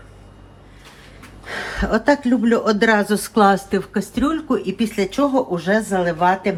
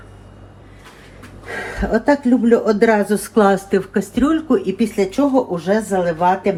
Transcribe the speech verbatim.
Отак люблю одразу скласти в кастрюльку і після чого вже заливати